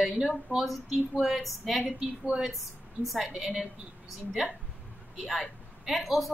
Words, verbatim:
you know, positive words, negative words inside the N L P using the A I. And also